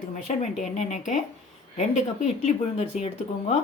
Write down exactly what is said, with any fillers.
Measurement என்னென்னக்க ரெண்டு cup idli புழுங்கரிசி எடுத்துக்கோங்க.